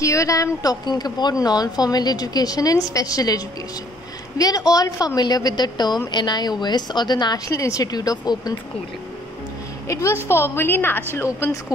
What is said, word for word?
Here I am talking about non-formal education and special education. We are all familiar with the term N I O S, or the National Institute of Open Schooling. It was formerly National Open School